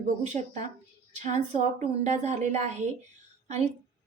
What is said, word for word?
बघू शकता छान सॉफ्ट उंडा झालेला आहे आणि